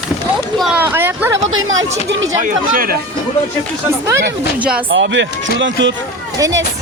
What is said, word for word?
Hoppa. Ayaklar havadayım. Hiç indirmeyeceğim. Hayır, tamam mı? Şöyle. Biz böyle mi duracağız? Abi şuradan tut. Enes.